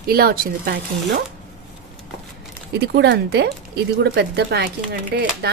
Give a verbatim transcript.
ఇలా వచ్చింది ప్యాకింగ్ లో. ఇది కూడా అంతే, ఇది కూడా పెద్ద ప్యాకింగ్ అంటే